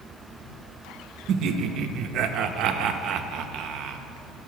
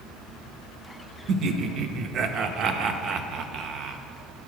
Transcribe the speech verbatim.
(no speech)